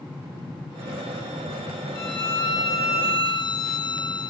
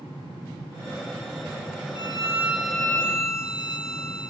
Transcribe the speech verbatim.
(no speech)